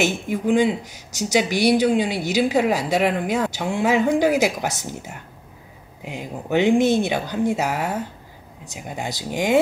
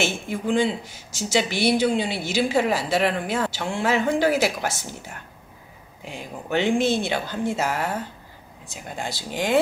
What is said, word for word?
이구는 진짜 미인 종류는 이름표를 안 달아놓으면 정말 혼동이 될 것 같습니다. 네, 이거 월미인이라고 합니다. 제가 나중에